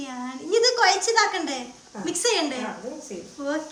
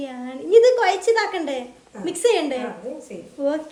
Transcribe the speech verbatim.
ഇത് കുഴച്ചിതാക്കണ്ടേ, മിക്സ് ചെയ്യണ്ടേ?